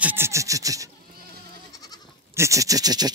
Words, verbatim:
ちょちょちょちょちょちょちょちょちょちょ